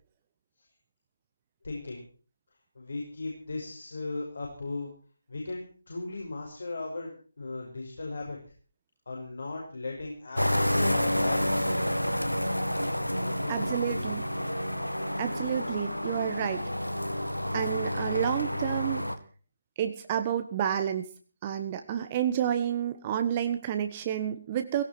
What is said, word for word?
thinking, we keep this uh, up, uh, we can truly master our uh, digital habit or not letting app control our lives. What do you think? Absolutely, absolutely, you are right. And uh, long term, it's about balance and uh, enjoying online connection without